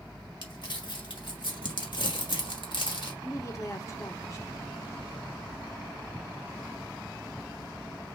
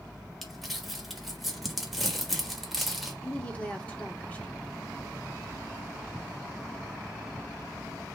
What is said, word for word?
Maybe we have twelve.